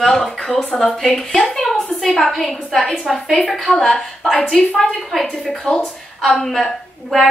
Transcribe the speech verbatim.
Well, of course I love pink. The other thing I wanted to say about pink was that it's my favourite colour, but I do find it quite difficult um, wearing